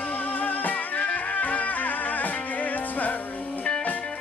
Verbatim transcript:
(no speech)